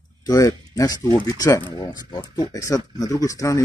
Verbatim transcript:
To je nešto uobičajeno u ovom sportu. E sad, na drugoj strani